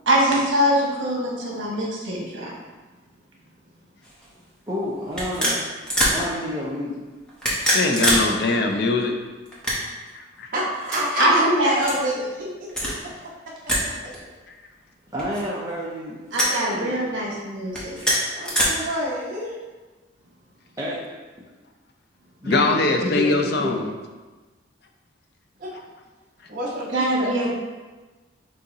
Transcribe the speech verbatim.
I suppose equivalent to my mixtape drop. Ooh, uh, I don't know music. She ain't got no damn music. I don't have music. I ain't never heard you. I got real nice music. Hey. Go ahead, play your song. What's your name?